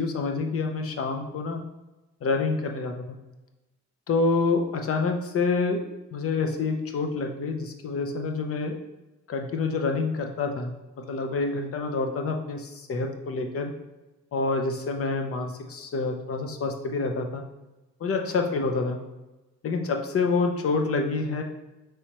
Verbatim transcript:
यूँ समझिए कि अब मैं शाम को ना रनिंग करने जाता हूँ। तो अचानक से मुझे ऐसी एक चोट लग गई जिसकी वज़ह से ना जो मैं कंटिन्यू जो रनिंग करता था, मतलब लगभग एक घंटा मैं दौड़ता था अपनी सेहत को लेकर और जिससे मैं मानसिक स थोड़ा-सा स्वस्थ भी रहता था। मुझे अच्छा फ़ील होता था। लेकिन जब से वो चोट लगी है